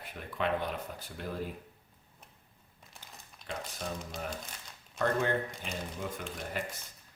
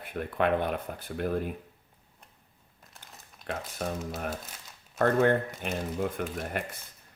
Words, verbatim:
Actually quite a lot of flexibility. Got some uh, hardware in both of the hex